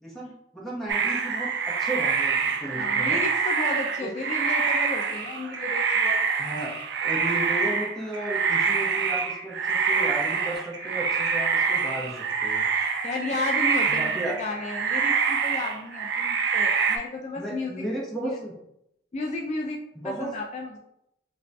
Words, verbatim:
ये सब मतलब नाइंटीज़ के बहुत अच्छे गाने थे उसमें। लिरिक्स तो बहुत अच्छे होते हैं, रिलेटेबल होते हैं उनकी लिरिक्स बहुत। हाँ, एक रिलेटेबल होती है और इजी होती है, आप इसको अच्छे से याद भी कर सकते हो, अच्छे से आप इसको गा भी सकते हो। यार याद नहीं होते मुझे गाने, लिरिक्स भी तो याद नहीं आती मुझको, मेरे को तो बस म्यूजिक लिरिक्स बहुत म्यूजिक म्यूजिक पसंद आता है मुझे।